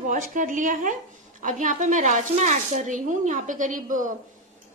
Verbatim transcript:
Wash कर लिया है। अब यहाँ पे मैं राजमा ऐड कर रही हूँ। यहाँ पे करीब